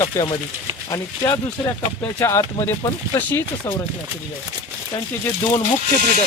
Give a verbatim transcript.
टप्प्यामध्ये आणि त्या दुसऱ्या कप्प्याच्या आतमध्ये पण तशीच संरचना केलेली आहे. त्यांचे जे दोन मुख्य ब्रीड